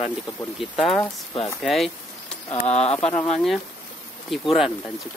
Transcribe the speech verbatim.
di kebun kita sebagai uh, apa namanya hiburan dan juga